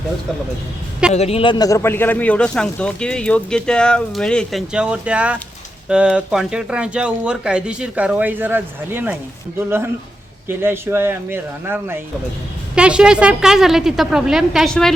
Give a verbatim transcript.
त्यावेळेस करायला पाहिजे. गडिंग्लज नगरपालिकेला मी एवढं सांगतो की योग्य त्या वेळी त्यांच्यावर त्या कॉन्ट्रॅक्टरांच्या वर कायदेशीर कारवाई जरा झाली नाही, आंदोलन केल्याशिवाय आम्ही राहणार नाही. त्याशिवाय साहेब काय झालं तिथं प्रॉब्लेम, त्याशिवाय